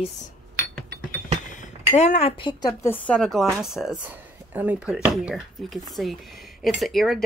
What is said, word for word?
Then I picked up this set of glasses. Let me put it here if you can see. It's an iridescent